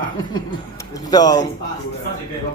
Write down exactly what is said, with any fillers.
So